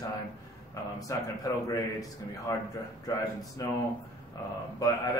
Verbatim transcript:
time. Um, it's not going to pedal great. It's going to be hard to drive in snow. Uh, but I've